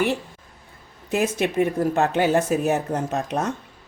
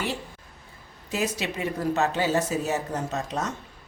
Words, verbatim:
Taste எப்படி இருக்குதுன்னு பார்க்கலாம், எல்லாம் சரியாக இருக்குதான்னு பார்க்கலாம்.